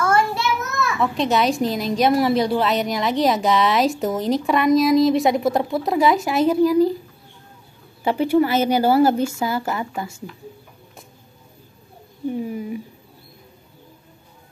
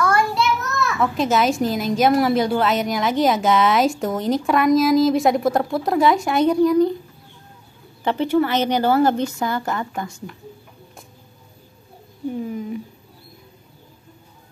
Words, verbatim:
Oke guys, nih Neng Gia mau ngambil dulu airnya lagi ya guys. Tuh, ini kerannya nih bisa diputer-puter guys airnya nih. Tapi cuma airnya doang nggak bisa ke atas nih. Hmm.